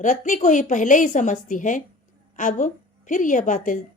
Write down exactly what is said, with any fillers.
रत्नी को ही पहले ही समझती है। अब फिर यह बातें